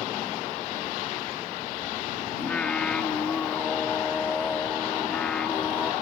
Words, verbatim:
(no speech)